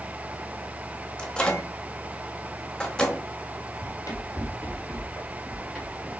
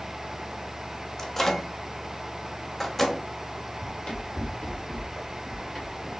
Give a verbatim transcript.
(no speech)